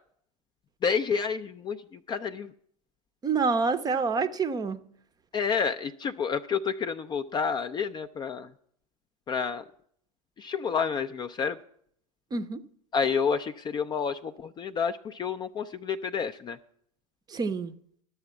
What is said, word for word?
dez reais um monte de cada livro. Nossa, é ótimo. É, e tipo, é porque eu tô querendo voltar ali, né, pra, pra estimular mais meu cérebro. Uhum. Aí eu achei que seria uma ótima oportunidade, porque eu não consigo ler P D F, né? Sim.